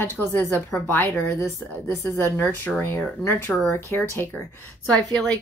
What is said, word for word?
Pentacles is a provider. This this is a nurturer, nurturer, caretaker. So I feel like